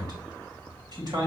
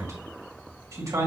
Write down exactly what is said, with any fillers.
She tried